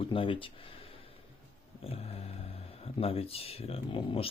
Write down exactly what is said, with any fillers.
навіть, навіть можливо,